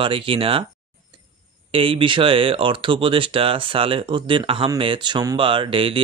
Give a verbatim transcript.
পারে কিনা এই বিষয়ে অর্থ উপদেষ্টা সালেহ উদ্দিন আহমেদ সোমবার ডেইলি